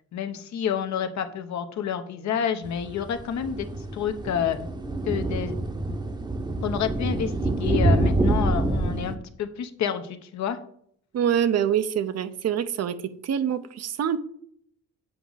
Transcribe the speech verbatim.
Même si on n'aurait pas pu voir tout leur visage, mais il y aurait quand même des petits trucs euh, que des... qu'on aurait pu investiguer. Euh, maintenant, euh, on est un petit peu plus perdu, tu vois. Ouais, bah oui, c'est vrai. C'est vrai que ça aurait été tellement plus simple.